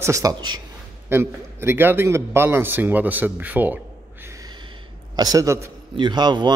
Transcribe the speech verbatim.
That's the status. And regarding the balancing, what I said before, I said that you have one